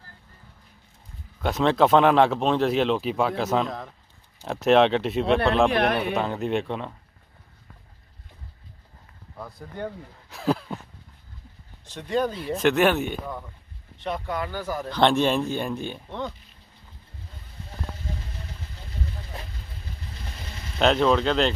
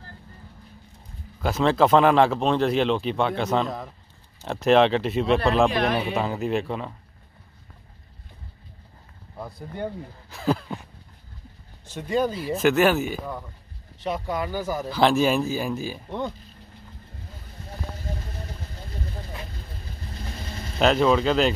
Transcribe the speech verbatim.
कसमें कफन नक पहुँचते सी लोग पाकिस्तान इत्थे आके टिश्यू पेपर लभ गए ने पतंग दी वेखो ना सीधियां दी शाहकार ने सारे हाँ जी हाँ जी हाँ जी तै छोड़ के देख